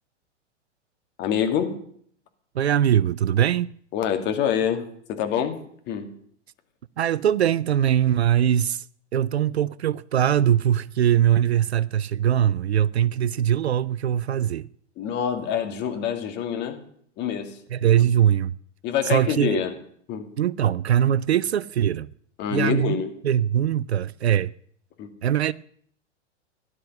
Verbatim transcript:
Amigo? Oi, amigo, tudo bem? Uai, tô joia. Você tá bom? Hum. Ah, eu tô bem também, mas eu tô um pouco preocupado porque meu aniversário tá chegando e eu tenho que decidir logo o que eu vou fazer. No, é de ju- dez de junho, né? Um mês. É dez de junho. E vai cair Só que que, dia? Hum. então, cai numa terça-feira. Ah, E a e minha ruim. pergunta é, Hum. é melhor